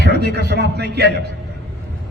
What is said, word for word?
देकर समाप्त नहीं किया जा सकता।